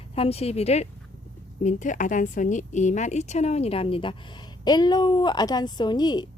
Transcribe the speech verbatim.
삼십일 일 민트 아단손이 이만 이천 원이랍니다. 엘로우 아단손이